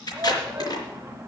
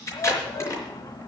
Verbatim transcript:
(no speech)